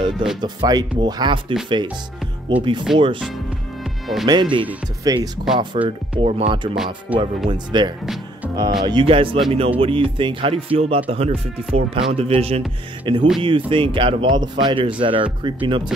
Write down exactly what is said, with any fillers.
the, the fight will have to face, will be forced or mandated to face Crawford or Madrimov, whoever wins there. Uh, you guys let me know, what do you think? How do you feel about the one fifty-four pound division? And who do you think out of all the fighters that are creeping up to